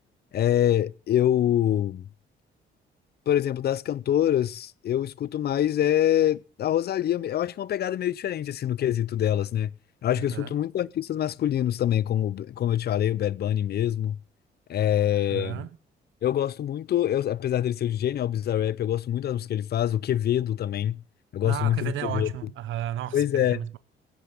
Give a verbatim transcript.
É, eu, por exemplo, das cantoras, eu escuto mais é a Rosalía. Eu acho que é uma pegada meio diferente, assim, no quesito delas, né? Eu acho que eu escuto Aham, muito artistas masculinos também, como, como eu te falei, o Bad Bunny mesmo. É, aham. eu gosto muito, eu, apesar dele ser o D J, né, o Bizarrap, eu gosto muito da música que ele faz, o Quevedo também. Eu gosto Ah, o muito do Quevedo é ótimo. Quevedo. Aham, nossa, o Pois Quevedo é é. muito bom.